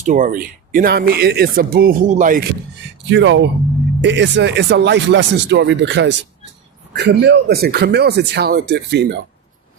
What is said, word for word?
story. You know what I mean? It, it's a boohoo, like, you know, it, it's a it's a life lesson story because Camille, listen, Camille is a talented female.